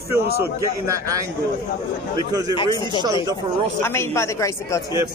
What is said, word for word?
Films for getting that angle because it really showed the ferocity. I mean, by the grace of God. Yeah.